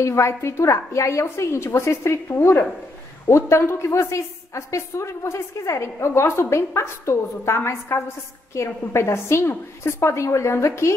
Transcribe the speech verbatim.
e vai triturar. E aí é o seguinte, vocês trituram o tanto que vocês, as espessuras que vocês quiserem. Eu gosto bem pastoso, tá? Mas caso vocês queiram com um pedacinho, vocês podem ir olhando aqui